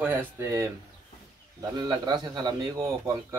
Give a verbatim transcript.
Pues este, darle las gracias al amigo Juan Carlos.